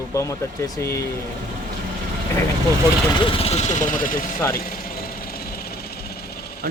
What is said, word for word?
బహుమతి వచ్చేసి కొడుకుంటూ ఫిఫ్త్ బహుమతి వచ్చేసి సారీ.